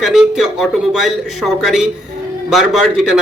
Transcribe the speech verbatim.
mechanic automobile সহকারী বারবার যেটা